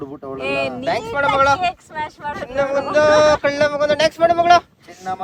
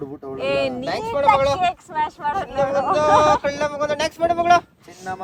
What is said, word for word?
Cake smash ಮಾಡೋದು.